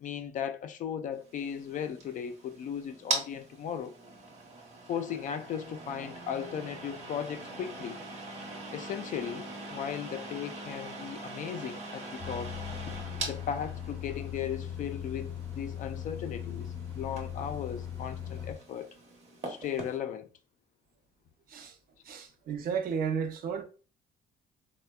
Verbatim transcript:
mean that a show that pays well today could lose its audience tomorrow, forcing actors to find alternative projects quickly. Essentially, while the take can be amazing at the top, the path to getting there is filled with these uncertainties, long hours, constant effort to stay relevant. Exactly, and it's not